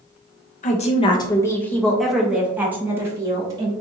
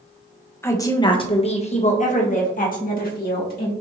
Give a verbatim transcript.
I do not believe he will ever live at Netherfield in